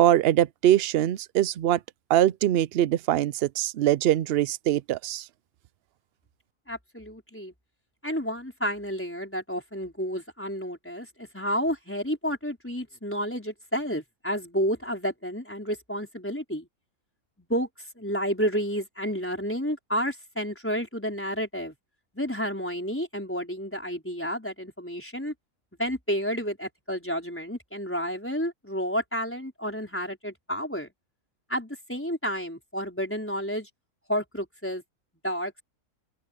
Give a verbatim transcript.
or adaptations is what ultimately defines its legendary status. Absolutely. And one final layer that often goes unnoticed is how Harry Potter treats knowledge itself as both a weapon and responsibility. Books, libraries, and learning are central to the narrative, with Hermione embodying the idea that information, when paired with ethical judgment, can rival raw talent or inherited power. At the same time, forbidden knowledge, Horcruxes, dark